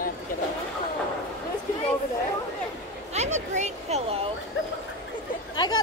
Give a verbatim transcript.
I have to get it on. There's people over there. I'm a great pillow. I got